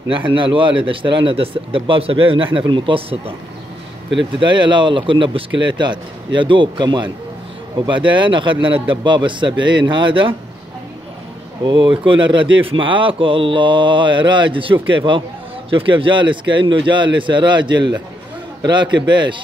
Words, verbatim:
نحن الوالد اشترى لنا دباب سباعي ونحن في المتوسطة. في الابتدائية لا والله كنا بسكليتات يا دوب كمان، وبعدين اخذنا لنا الدباب السبعين هذا ويكون الرديف معاك. والله يا راجل شوف كيف اهو، شوف كيف جالس كأنه جالس يا راجل راكب ايش